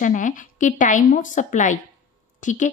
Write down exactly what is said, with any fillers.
है कि time of supply, ठीक है,